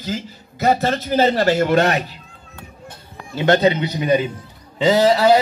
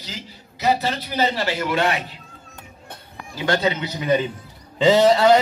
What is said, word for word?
gatanu cumi na rimwe Abaheburayo nimba atari cumi na rimwe eh